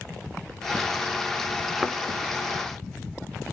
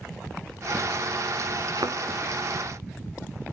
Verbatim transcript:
(no speech)